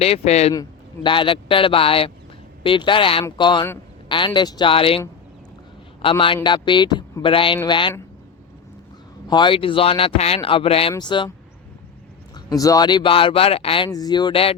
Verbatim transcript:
The film, directed by Peter M. Cohn and starring Amanda Peet, Brian Van Hoyt, Jonathan Abrams, Zoe Barber and Jude